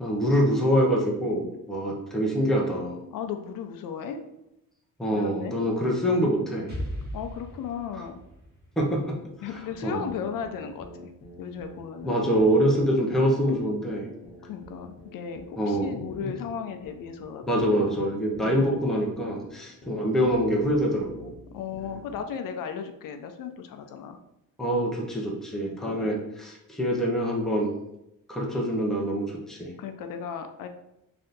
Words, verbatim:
아, 물을 무서워해가지고 와 되게 신기하다. 아, 너 물을 무서워해? 어, 의외네. 나는 그래서 수영도 못해. 아, 그렇구나. 근데 수영은 어, 배워놔야 되는 것 같아. 요즘에 보면은. 맞아. 어렸을 때 좀 배웠으면 좋은데. 그러니까 그게 혹시 어, 모를 상황에 맞아, 대비해서라도. 맞아. 이게 나이 먹고 나니까 좀 안 배워놓은 게 후회되더라고. 어, 그 나중에 내가 알려줄게. 나 수영 또 잘하잖아. 어, 좋지, 좋지. 다음에 기회 되면 한번 가르쳐주면 나 너무 좋지. 그러니까 내가